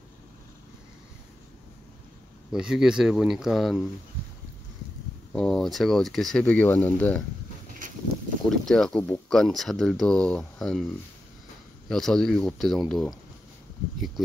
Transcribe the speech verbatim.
뭐 휴게소에 보니까 어 제가 어저께 새벽에 왔는데 고립돼 갖고 못 간 차들도 한 여섯 일곱 대 정도 있고요.